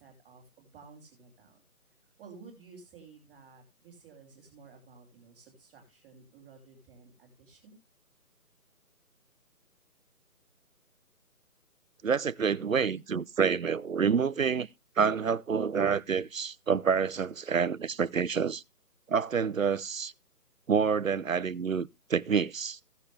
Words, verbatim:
instead of, of balancing it out. Well, would you say that resilience is more about, you know, subtraction rather than addition? That's a great way to frame it. Removing unhelpful narratives, comparisons, and expectations often does more than adding new techniques.